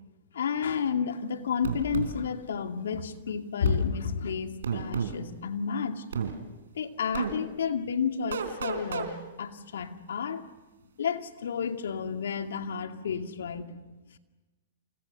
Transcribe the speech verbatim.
And the confidence with uh, which people misplace trash is unmatched. They act like their bin choices are uh, abstract art. Let's throw it uh, where the heart feels right.